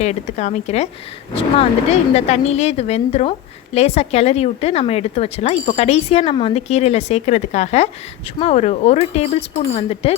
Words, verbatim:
எடுத்து காமிக்கிறேன். சும்மா வந்துட்டு இந்த தண்ணியிலே இது வெந்துடும். லேசாக கிளறி விட்டு நம்ம எடுத்து வச்சிடலாம். இப்போ கடைசியாக நம்ம வந்து கீரையில் சேர்க்குறதுக்காக சும்மா ஒரு ஒரு டேபிள் ஸ்பூன் வந்துட்டு